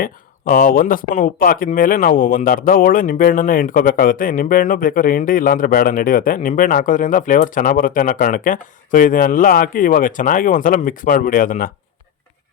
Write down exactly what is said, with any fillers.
ಒಂದು ಸ್ಪೂನ್ ಉಪ್ಪು ಹಾಕಿದ ಮೇಲೆ ನಾವು ಒಂದು ಅರ್ಧ ಹೋಳು ನಿಂಬೆಹಣ್ಣನ್ನು ಹಿಂಡ್ಕೋಬೇಕಾಗುತ್ತೆ. ನಿಂಬೆಹಣ್ಣು ಬೇಕಾದ್ರೆ ಹಿಂಡಿ ಇಲ್ಲಾಂದರೆ ಬೇಡ ನಡೆಯುತ್ತೆ. ನಿಂಬೆಹಣ್ಣು ಹಾಕೋದ್ರಿಂದ ಫ್ಲೇವರ್ ಚೆನ್ನಾಗಿ ಬರುತ್ತೆ ಅನ್ನೋ ಕಾರಣಕ್ಕೆ. ಸೊ ಇದನ್ನೆಲ್ಲ ಹಾಕಿ ಇವಾಗ ಚೆನ್ನಾಗಿ ಒಂದ್ಸಲ ಮಿಕ್ಸ್ ಮಾಡಿಬಿಡಿ ಅದನ್ನು.